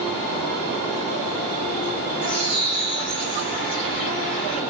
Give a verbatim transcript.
(no speech)